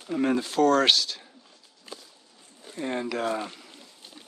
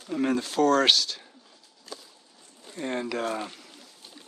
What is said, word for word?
I'm in the forest, and uh,